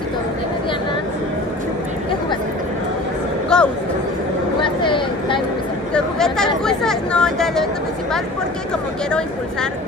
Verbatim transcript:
Jugué Time Wizard, no, ya el evento principal, porque como quiero impulsar